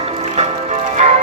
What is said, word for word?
(no speech)